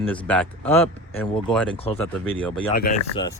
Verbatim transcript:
this back up and we'll go ahead and close out the video. But y'all guys uh, stay